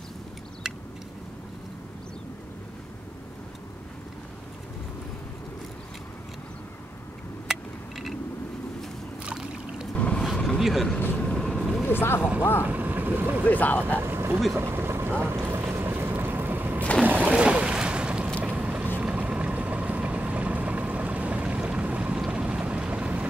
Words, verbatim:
厉害了！你撒好吧？你不会撒吧？不会撒啊！